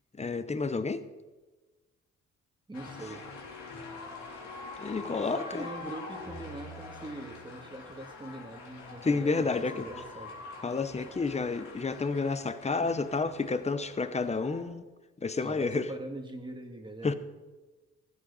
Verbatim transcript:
É, tem mais alguém? Não sei. Ele coloca. Tem um grupo e combinar como se, se a gente já tivesse combinado. Sim, verdade. Aqui. Fala assim, aqui já já estamos vendo essa casa, tal, fica tantos para cada um. Vai ser maneiro. Separando dinheiro aí, galera.